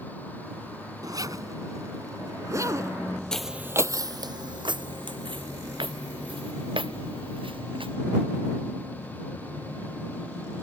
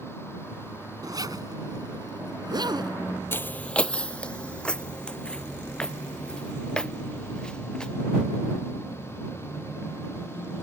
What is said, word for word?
(no speech)